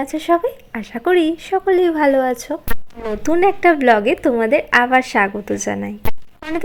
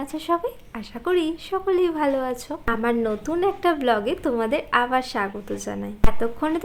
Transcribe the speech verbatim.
আচ্ছা সবাই, আশা করি সকলেই ভালো আছো। আমার নতুন একটা ব্লগে তোমাদের আবার স্বাগত জানাই। এতক্ষণে